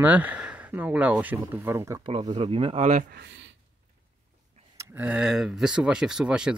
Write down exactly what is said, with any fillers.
No ulało się, bo tu w warunkach polowych robimy, ale wysuwa się, wsuwa się